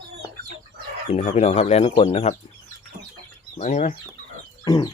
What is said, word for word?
กินนะครับพี่น้องครับแลนกลนนะครับมานี่ไหม